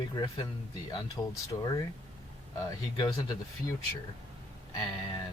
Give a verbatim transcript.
Griffin, The Untold Story, uh, he goes into the future, and